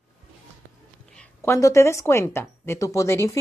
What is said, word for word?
Cuando te des cuenta de tu poder infinito,